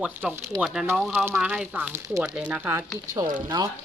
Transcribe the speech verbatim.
ขวดสองขวดนะน้องเขามาให้สามขวดเลยนะคะกิ๊กโฉเนาะ